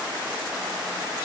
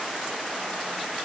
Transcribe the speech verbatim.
(no speech)